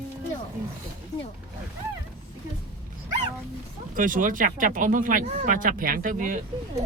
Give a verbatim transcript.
No. No. Because um เคยสวยจับจับเอาน้องใครปลาจับแผงแต่เวีย